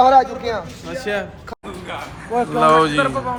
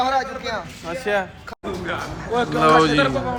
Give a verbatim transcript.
ਆ ਚੁੱਕੇ ਆ ਅੱਛਾ ਲਓ ਜੀ